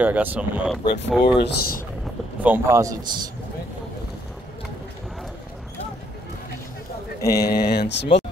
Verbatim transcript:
I got some uh, Bred fours, Foamposites, and some other